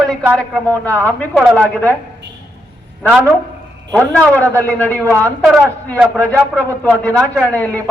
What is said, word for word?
ಕಾರ್ಯಕ್ರಮವನ್ನು ಹಮ್ಮಿಕೊಳ್ಳಲಾಗಿದೆ. ನಾನು ಹೊನ್ನಾವರದಲ್ಲಿ ನಡೆಯುವ ಅಂತಾರಾಷ್ಟ್ರೀಯ ಪ್ರಜಾಪ್ರಭುತ್ವ ದಿನಾಚರಣೆಯಲ್ಲಿ